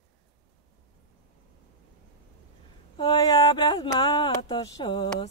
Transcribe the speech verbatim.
Hoy abras matos